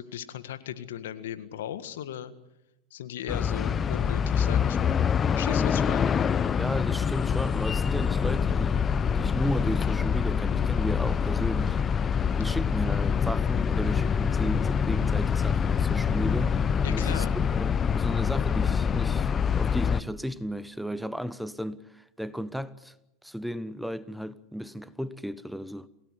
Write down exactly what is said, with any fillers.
wirklich Kontakte, die du in deinem Leben brauchst, oder sind die eher so unnötig, sag ich mal? Verstehst du, was ich meine? Ja, das stimmt schon, aber es sind ja nicht Leute, die ich nur durch Social Media kenne. Ich kenne die ja auch persönlich. Die schicken mir halt Sachen oder wir schicken uns gegenseitig Sachen auf Social Media. Das ist so eine Sache, die ich nicht, auf die ich nicht verzichten möchte, weil ich habe Angst, dass dann der Kontakt zu den Leuten halt ein bisschen kaputt geht oder so.